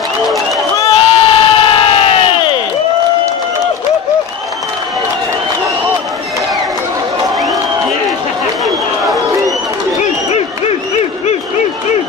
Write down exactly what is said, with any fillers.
(no speech)